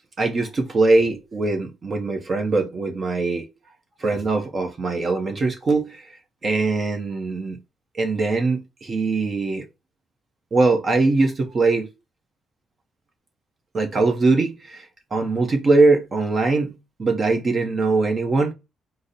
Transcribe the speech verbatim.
I used to play with with my friend, but with my friend of, of my elementary school, and and then he, well, I used to play like Call of Duty on multiplayer online, but I didn't know anyone.